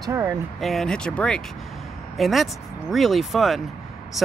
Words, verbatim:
turn and hit your brake. And that's really fun.